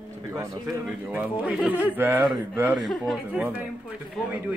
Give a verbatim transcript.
To be honest, video one is very, very important. Before we do it.